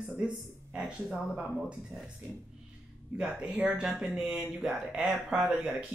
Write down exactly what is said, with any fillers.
So this actually is all about multitasking. You got the hair jumping in, you got to add product, you got to keep